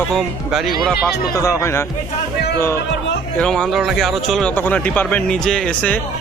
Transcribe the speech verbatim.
এরকম গাড়ি ঘোড়া পাস করতে দেওয়া হয় না। তো এরকম আন্দোলন নাকি আরও চলবে যতক্ষণ ডিপার্টমেন্ট নিজে এসে